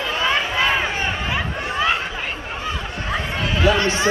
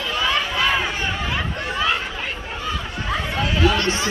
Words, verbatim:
Let me say